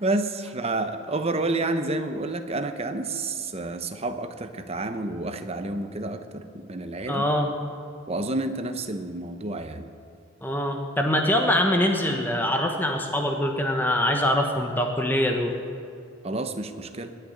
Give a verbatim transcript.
بس فا overall يعني زي ما باقول لك أنا كأنس صحاب أكتر كتعامل وواخد عليهم وكده أكتر من العيلة، اه وأظن أنت نفس الموضوع يعني. اه طب ما يلا يا عم ننزل، آه، عرفني على اصحابك دول كده، انا عايز اعرفهم بتوع الكلية دول. خلاص مش مشكلة.